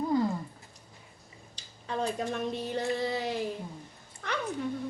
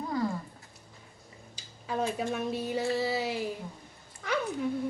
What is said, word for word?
อร่อยกำลังดีเลยอ้าว